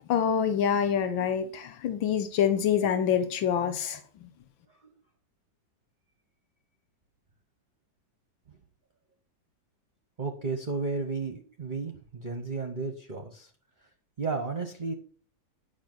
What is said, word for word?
Oh, yeah, you're right. These Gen Zs and their chores. Okay, so where we we Gen Z and their chores. Yeah, honestly,